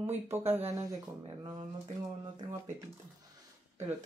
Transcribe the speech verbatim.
Muy pocas ganas de comer, no, no tengo, no tengo apetito, pero